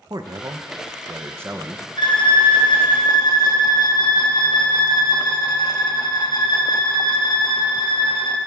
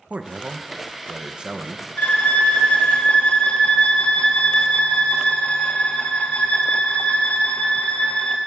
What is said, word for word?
Poor devil. Better tell him.